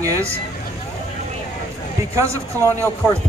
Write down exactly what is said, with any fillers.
is because of colonial Carthage.